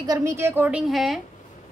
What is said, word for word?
गर्मी के अकॉर्डिंग है।